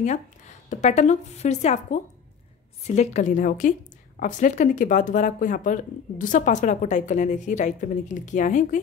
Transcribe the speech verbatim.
आप तो पैटर्न को फिर से आपको सिलेक्ट कर लेना है। ओके, अब सिलेक्ट करने के बाद दोबारा आपको यहाँ पर दूसरा पासवर्ड आपको टाइप कर लेना है। देखिए राइट पे मैंने क्लिक किया है। ओके,